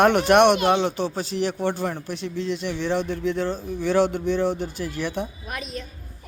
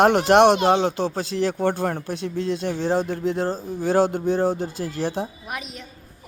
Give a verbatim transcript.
હાલો જાઓ તો હાલો તો પછી એક વઢવાણ પછી બીજે છે વેરાવદર બેદર વેરાવદર બેરાવદર છે ગયા હતા વાડીએ